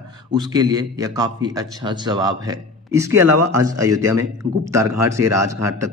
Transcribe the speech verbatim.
उसके लिए यह काफी अच्छा जवाब है। इसके अलावा आज अयोध्या में गुप्तार घाट से राजघाट तक